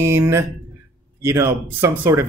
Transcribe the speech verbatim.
you know, some sort of